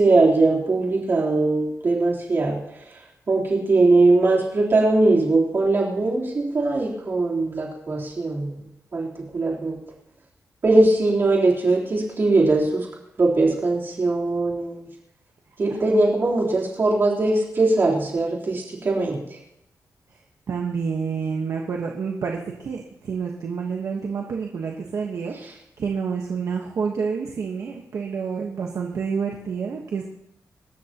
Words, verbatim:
se haya publicado demasiado, aunque tiene más protagonismo con la música y con la actuación particularmente. Pero sí, no, el hecho de que escribiera sus propias canciones, que tenía como muchas formas de expresarse artísticamente. También me acuerdo, me parece que, si no estoy mal, es la última película que salió, que no es una joya del cine, pero es bastante divertida, que es